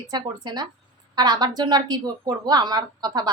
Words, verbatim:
ইচ্ছা করছে না। আর আমার জন্য আর কি করব, আমার কথা